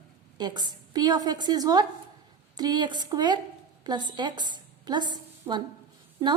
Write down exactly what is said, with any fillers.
x. P of x is what? three x square plus x plus one. Now